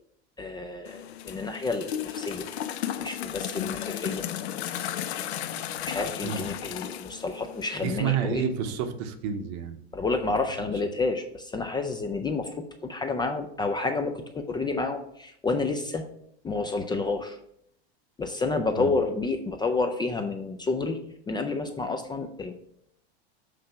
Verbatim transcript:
آآ من الناحية النفسية مش بس المادية. مش عارف يمكن المصطلحات مش دي خدماني اسمها ايه أوي. في السوفت سكيلز يعني؟ أنا باقول لك ما أعرفش أنا ما لقيتهاش، بس أنا حاسس إن دي المفروض تكون حاجة معاهم أو حاجة ممكن تكون already معاهم وأنا لسه ما وصلتلهاش، بس أنا مم. باطوّر بي باطوّر فيها من صغري من قبل ما أسمع أصلًا ال